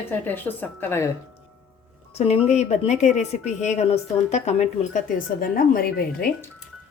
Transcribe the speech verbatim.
Taste ಸಕ್ಕತ್ತಾಗಿದೆ. So ನಿಮಗೆ ಈ ಬದನೆಕಾಯಿ ರೆಸಿಪಿ ಹೇಗೆ ಅನ್ನಿಸ್ತು ಅಂತ ಕಮೆಂಟ್ ಮೂಲಕ ತಿಳಿಸೋದನ್ನು ಮರಿಬೇಡ್ರಿ.